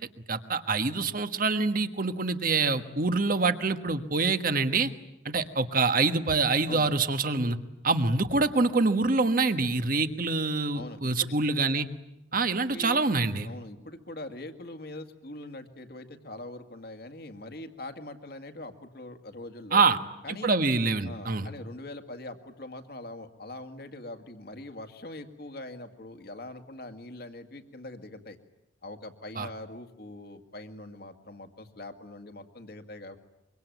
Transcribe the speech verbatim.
గత ఐదు సంవత్సరాల నుండి కొన్ని కొన్ని తే ఊర్లలో వాటిల్లో ఇప్పుడు పోయాయి కానండి. అంటే ఒక ఐదు ప ఐదు ఆరు సంవత్సరాల ముందు. ఆ ముందు కూడా కొన్ని కొన్ని ఊర్లలో ఉన్నాయండి. ఈ రేకులు అవును. ఇప్పటికి స్కూల్‌లు గాని ఆ! ఇలాంటివి చాలా ఉన్నాయండి. అవును. ఇప్పటికి కూడా రేకుల మీద స్కూల్‌లు నడిచేటివయితే చాలా వరకున్నాయి గానీ, మరీ తాటి మట్టలనేటివి అప్పట్లో రోజుల్లో. ఆ! కానీ ఇప్పుడవి ఆ! లేవండి. అవును. కానీ రెండు వేల పది అప్పట్లో మాత్రం అలా ఉ అలా ఉండేటివి గాబట్టి, మరీ వర్షం ఎక్కువగా అయినప్పుడు ఎలా అనుకున్న ఆ నీళ్ళనేటివి కిందకి దిగతాయి. ఆ ఒక పైన ఆ! రూఫు పైన నుండి మాత్రం మొత్తం స్లాపుల నుండి మొత్తం దిగతాయి గాబట్టి